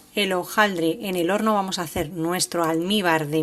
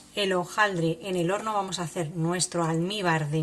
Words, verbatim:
el hojaldre en el horno, vamos a hacer nuestro almíbar de